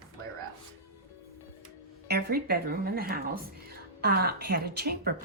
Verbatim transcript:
flare out. Every bedroom in the house uh, had a chamber